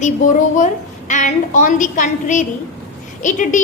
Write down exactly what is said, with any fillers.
the borrower, and on the contrary, it